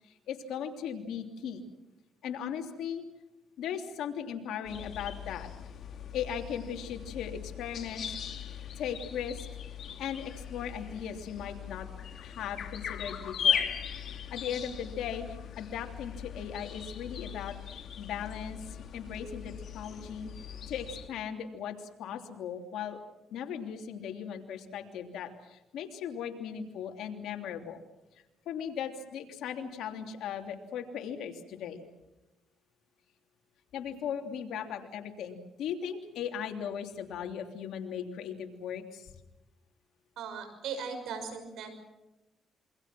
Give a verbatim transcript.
is going to be key. And honestly, there's something empowering about that. A I can push you to experiment, take risks, and explore ideas you might not have considered before. At the end of the day, adapting to A I is really about balance, embracing the technology to expand what's possible while never losing the human perspective that makes your work meaningful and memorable. For me, that's the exciting challenge of for creators today. Now, before we wrap up everything, do you think A I lowers the value of human-made creative works? Uh, A I doesn't